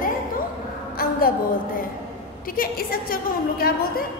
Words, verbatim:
तो अंग बोलते हैं। ठीक है, इस अक्षर को हम लोग क्या बोलते हैं?